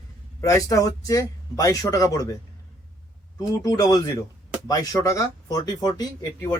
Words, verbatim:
প্রাইসটা হচ্ছে বাইশশো টাকা পড়বে, টু টু ডবল জিরো, বাইশশো টাকা, ফোরটি ফোরটি এইটটি ওয়াট